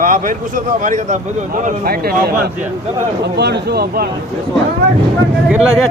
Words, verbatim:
આ ભાઈ પૂછો તો અમારી કરતા બધું કેટલા છે?